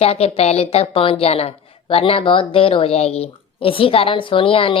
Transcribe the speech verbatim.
के पहले तक पहुंच जाना, वरना बहुत देर हो जाएगी। इसी कारण सोनिया ने